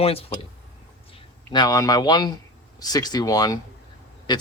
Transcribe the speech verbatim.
points plate. Now on my one sixty-one, it's